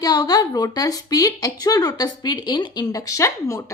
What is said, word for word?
क्या होगा, rotor speed, actual rotor speed in induction motor.